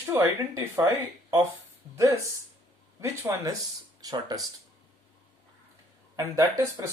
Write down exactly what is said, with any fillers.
to identify of this which one is shortest, and that is